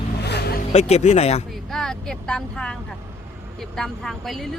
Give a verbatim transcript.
ไปเก็บที่ไหนอ่ะก็เก็บตามทางค่ะเก็บตามทางไปเรื่อย